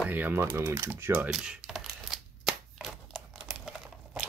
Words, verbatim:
hey, I'm not going to judge.